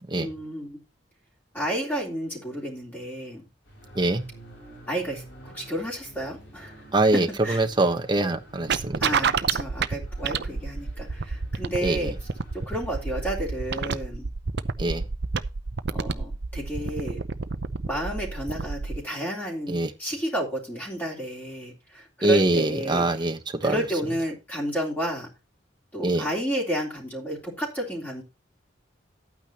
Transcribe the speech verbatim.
예. 음. 아이가 있는지 모르겠는데 예. 아이가 있 혹시 결혼하셨어요? 아 예. 결혼해서 애 하 하나 있습니다. 아 그쵸. 아까 와이프 얘기하니까. 근데 예예. 좀 그런 것 같아요. 여자들은 예. 어 되게 마음의 변화가 되게 다양한 예. 시기가 오거든요, 한 달에. 그럴 예예예. 때 아 예. 저도 알고 그럴 때 있습니다. 오는 감정과 또 예. 아이에 대한 감정과 이 복합적인 감